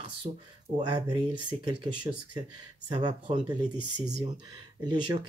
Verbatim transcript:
mars ou avril, c'est quelque chose que ça va prendre les décisions. Les gens